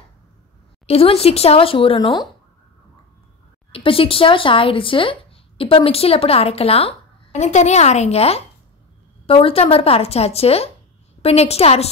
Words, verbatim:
இதுவும் six hours ஊறணும். இப்போ சிக்ஸ் ஹவர்ஸ் ஆயிடுச்சு. இப்போ மிக்சியில் போட்டு அரைக்கலாம். தனித்தனியாக அரைங்க. இப்போ உளுத்தம்பருப்பு அரைச்சாச்சு. இப்போ நெக்ஸ்ட் அரிசி